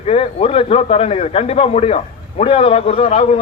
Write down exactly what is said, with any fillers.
ஒரு லட்சம் ரூபாய் தரேன். கண்டிப்பா முடியும். முடியாத வாக்குறுதி ராகுல்